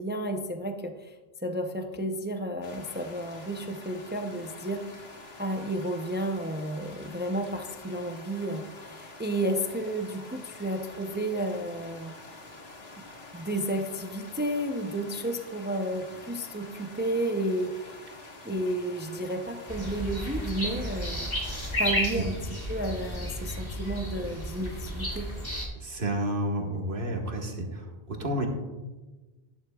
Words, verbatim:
Bien et c'est vrai que ça doit faire plaisir, heu, ça doit réchauffer le cœur de se dire: «Ah, il revient, heu, vraiment parce qu'il a envie», heu et est-ce que du coup tu as trouvé, heu, des activités ou d'autres choses pour, heu, plus t'occuper et et je dirais pas combler le vide, mais, heu, pallier un petit peu à la ce sentiment de d'inutilité? C'est un ouais, après c'est autant